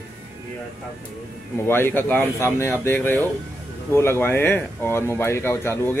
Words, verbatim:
Mobile का काम सामने आप देख रहे हो वो लगवाए हैं और मोबाइल का वो चालू हो गया।